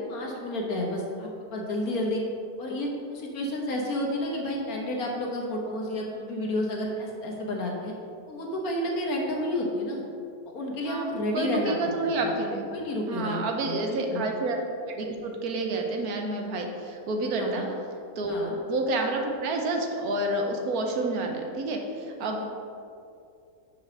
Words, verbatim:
पाँच मिनट है बस आपके पास जल्दी-जल्दी और ये कुछ सिचुएशंस ऐसी होती है ना कि भाई कैंडिड आप लोग का फ़ोटोज़ या कुछ भी वीडियोज़ अगर ऐस ऐसे बनाते हैं, तो वो तो कहीं न कहीं रैंडम ही होती है ना। तो उनके लिए हाँ, आपको रेडी कोई रहना रुकेगा थोड़ी पड़ेगा, आपके लिए। कोई नहीं रुकेगा हाँ, अभी एकदम। जैसे आज ही वेडिंग शूट के लिए गए थे मैं और मेरा भाई, वो भी हाँ, करता है। हाँ। तो हाँ, वो कैमरा पकड़ा है जस्ट और उसको वॉशरूम जाना है, ठीक है? अब